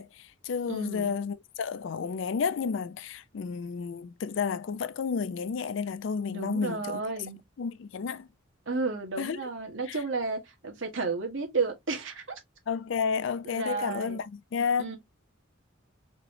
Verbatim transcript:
chứ Ừ. giờ, sợ quả ốm nghén nhất, nhưng mà ừm, thực ra là cũng vẫn có người nghén nhẹ, nên là thôi mình Đúng mong mình trộm vía sẽ rồi. không bị nghén nặng. Ừ, đúng rồi, nói chung là phải thử mới biết được. Ok, ok, thế cảm ơn Rồi. bạn nha. Ừ.